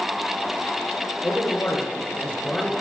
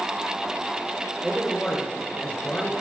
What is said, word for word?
Every morning, as John